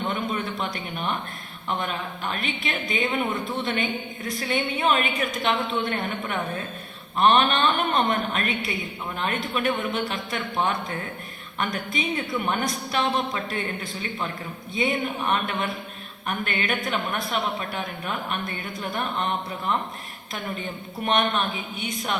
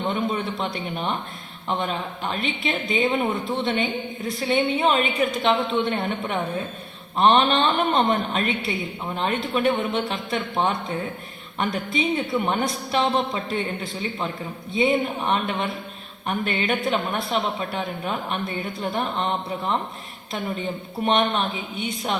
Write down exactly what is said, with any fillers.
வரும்பொழுது பார்த்தீங்கன்னா அவரை அழிக்க தேவன் ஒரு தூதனை எருசலேமையும் அழிக்கிறதுக்காக தூதனை அனுப்புகிறாரு. ஆனாலும் அவன் அழிக்கையில் அவன் அழித்து கொண்டே வரும்போது கர்த்தர் பார்த்து அந்த தீங்குக்கு மனஸ்தாபப்பட்டு என்று சொல்லி பார்க்கிறோம். ஏன் ஆண்டவர் அந்த இடத்துல மனஸ்தாபப்பட்டார் என்றால் அந்த இடத்துல தான் ஆபிரகாம் தன்னுடைய குமாரனாகிய ஈசா